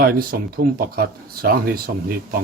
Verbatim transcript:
Hai ni som thum pakhat sang ni som ni pang